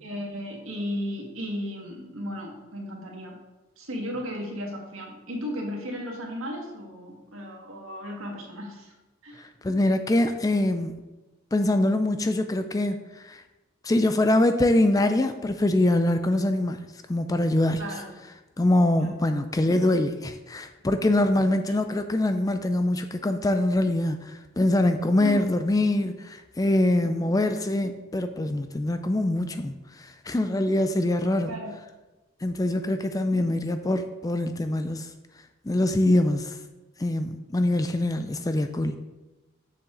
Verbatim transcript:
Eh, y, y, mm, bueno, me encantaría. Sí, yo creo que elegiría esa opción. ¿Y tú qué prefieres los animales o, eh, o hablar con las personas? Pues mira que eh, pensándolo mucho, yo creo que si yo fuera veterinaria, preferiría hablar con los animales, como para ayudarlos, Claro, como, claro. bueno, ¿qué le duele? Porque normalmente no creo que un animal tenga mucho que contar en realidad. Pensar en comer, Mm, dormir, eh, moverse, pero pues no tendrá como mucho. En realidad sería raro. claro. Entonces yo creo que también me iría por, por el tema de los, de los idiomas eh, a nivel general. Estaría cool.